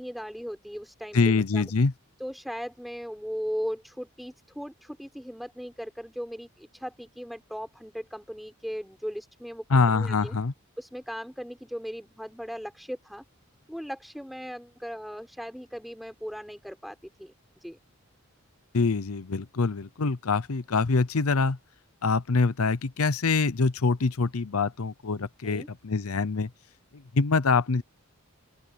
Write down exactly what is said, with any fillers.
नहीं डाली होती उस टाइम पे जी, जी, मतलब, जी। तो शायद मैं वो छोटी थो छोटी-सी हिम्मत नहीं कर कर जो मेरी इच्छा थी कि मैं टॉप हंड्रेड कंपनी के जो लिस्ट में वो हाँ, कंपनी हाँ, आती है, हाँ। उसमें काम करने की जो मेरी बहुत बड़ा लक्ष्य था, वो लक्ष्य मैं अग शायद ही कभी मैं पूरा नहीं कर पाती थी। जी। जी, जी। बिल्कुल, बिल्कुल। काफ़ी काफ़ी अच्छी तरह आपने बताया कि कैसे जो छोटी-छोटी बातों को रख के हुँ। अपने ज़हन में एक हिम्मत आपने